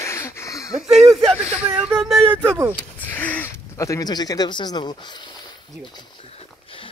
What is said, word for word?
No to już ja bym to wyjął na YouTube! A ty mi tu się nie znowu.